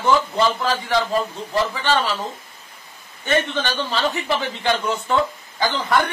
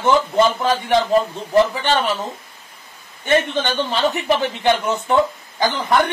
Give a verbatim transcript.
গোৱালপাৰা জিলাৰ বৰপেটাৰ মানুহ এই দুজন এজন মানসিকভাৱে বিকাৰগ্ৰস্ত, এজন শাৰীৰিক